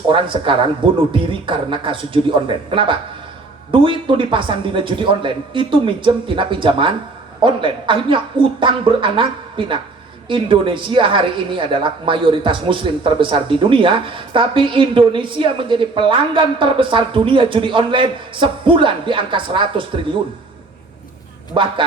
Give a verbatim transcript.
Orang sekarang bunuh diri karena kasus judi online. Kenapa? Duit tuh dipasang di judi online, itu minjem tina pinjaman online. Akhirnya utang beranak pinak. Indonesia hari ini adalah mayoritas muslim terbesar di dunia, tapi Indonesia menjadi pelanggan terbesar dunia judi online, sebulan di angka seratus triliun. Bahkan